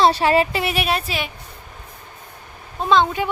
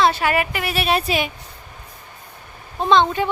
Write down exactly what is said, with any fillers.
সাড়ে আটটা বেজে গেছে। ও মা উঠে